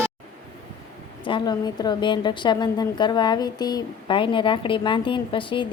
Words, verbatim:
ચાલો મિત્રો, બેન રક્ષાબંધન કરવા આવી હતી, ભાઈને રાખડી બાંધીને પછી